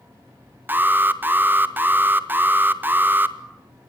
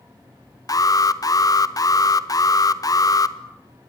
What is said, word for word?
(no speech)